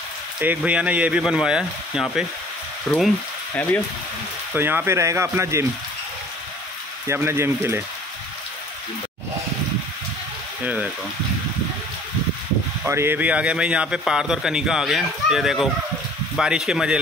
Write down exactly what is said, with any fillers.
एक भैया ने ये भी बनवाया है यहाँ पे रूम है भैया, तो यहाँ पे रहेगा अपना जिम, ये अपने जिम के लिए, ये देखो। और ये भी आ गया मैं यहाँ पे पार्थ और कनिका आ गए हैं, ये देखो बारिश के मजे